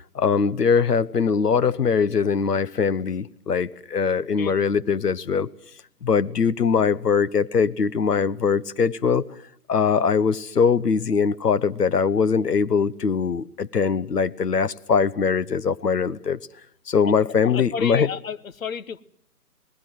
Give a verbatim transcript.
Um, there have been a lot of marriages in my family, like uh, in my relatives as well. But due to my work ethic, due to my work schedule, uh, I was so busy and caught up that I wasn't able to attend like the last five marriages of my relatives. So my Uh, family, sorry, my uh, uh, sorry to